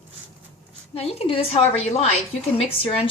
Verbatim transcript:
Now you can do this however you like. You can mix your